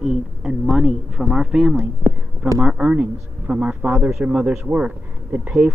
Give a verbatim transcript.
eat, and money from our families, from our earnings, from our father's or mother's work, that pay